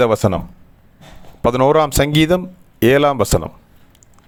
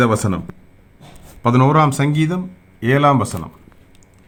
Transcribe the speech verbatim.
வசனம். பதினோராம் சங்கீதம் ஏழாம் வசனம்.